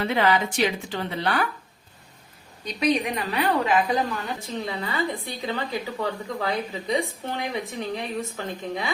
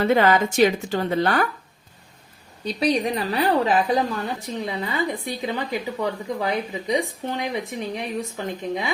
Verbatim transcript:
வந்து அரைச்சி எடுத்துட்டு வந்துடலாம். இப்போ இது நம்ம ஒரு அகலமான வச்சிங்களா சீக்கிரமா கெட்டு போறதுக்கு வாய்ப்பு இருக்கு. ஸ்பூனே வச்சு நீங்க யூஸ் பண்ணிக்கோங்க.